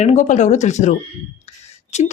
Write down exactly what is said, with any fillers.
ವೇಣುಗೋಪಾಲ್ ರವರು ತಿಳಿಸಿದರು.